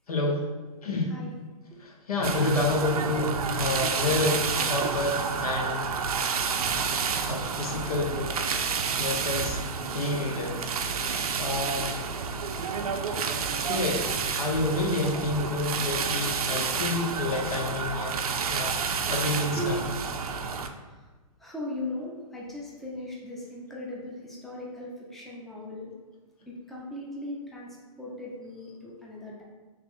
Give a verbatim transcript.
Hello. Hi. Yeah, should we talk about uh, real power and uh, physical versus digital? Uh, Today, I will really into this. I feel like I'm in a, uh, a digital slum. Oh, you know, I just finished this incredible historical fiction novel. It completely transported me to another time.